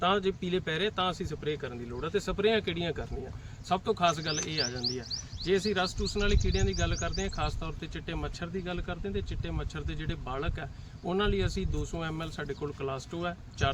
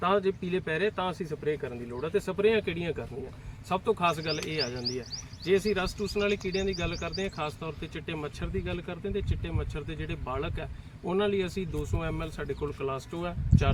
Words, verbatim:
ਤਾਂ ਜੇ ਪੀਲੇ ਪੈ ਰਹੇ ਤਾਂ ਅਸੀਂ ਸਪਰੇਅ ਕਰਨ ਦੀ ਲੋੜ ਹੈ। ਤੇ ਸਪਰੇਆਂ ਕਿਹੜੀਆਂ ਕਰਨੀਆਂ, ਸਭ ਤੋਂ ਖਾਸ ਗੱਲ ਇਹ ਆ ਜਾਂਦੀ ਹੈ। ਜੇ ਅਸੀਂ ਰਸ ਟੂਸਣ ਵਾਲੇ ਕੀੜਿਆਂ ਦੀ ਗੱਲ ਕਰਦੇ ਹਾਂ, ਖਾਸ ਤੌਰ ਤੇ ਚਿੱਟੇ ਮੱਛਰ ਦੀ ਗੱਲ ਕਰਦੇ ਹਾਂ, ਤੇ ਚਿੱਟੇ ਮੱਛਰ ਦੇ ਜਿਹੜੇ ਬਾਲਕ ਹੈ ਉਹਨਾਂ ਲਈ ਅਸੀਂ ਦੋ ਸੌ ਐਮ ਐਲ ਸਾਡੇ ਕੋਲ ਕਲਾਸਟੋ ਹੈ, ਚਾਰ